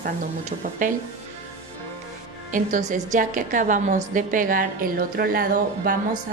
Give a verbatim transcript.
dando mucho papel. Entonces, ya que acabamos de pegar el otro lado, vamos a